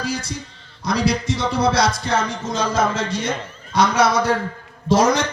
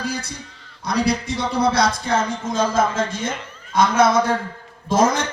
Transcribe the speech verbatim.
দিয়েছি। আমি ব্যক্তিগতভাবে আজকে আমি কুণালদা আমরা গিয়ে আমরা আমাদের দলনেতা